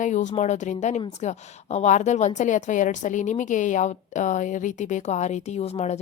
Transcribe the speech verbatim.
use ಮಾಡೋದ್ರಿಂದ ನಿಮ್ಮ ವಾರದಲ್ಲಿ ಒಂದ್ಸಲಿ ಅಥವಾ ಎರಡು ಸಲ ನಿಮಗೆ ಯಾವ ರೀತಿ ಬೇಕೋ ಆ ರೀತಿ ಯೂಸ್ ಮಾಡೋದ್ರಿಂದ